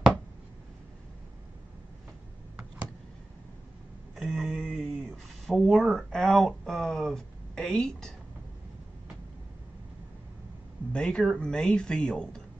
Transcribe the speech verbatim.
A four out of eight. Baker Mayfield.